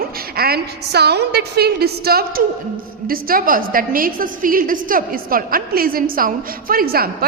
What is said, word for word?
and sound that feel disturbed to disturb us, that makes us feel disturbed, is called unpleasant sound. For example,